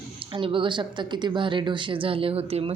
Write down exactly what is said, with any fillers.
आणि बघू शकता किती भारी डोसे झाले होते.